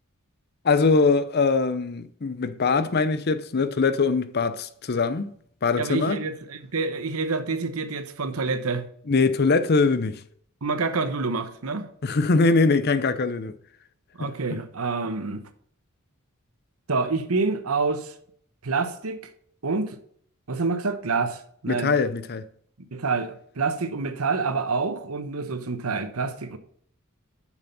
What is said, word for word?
Also ähm, mit Bad meine ich jetzt, ne? Toilette und Bad zusammen. Ja, aber ich rede Badezimmer? jetzt, de, ich rede dezidiert jetzt von Toilette. Nee, Toilette nicht. Und man Gaga und Lulu macht, ne? Nee, nee, nee, kein Kakerlöse. Okay. Ähm, so, ich bin aus Plastik und, was haben wir gesagt? Glas. Nein, Metall, Metall. Metall. Plastik und Metall, aber auch und nur so zum Teil. Plastik und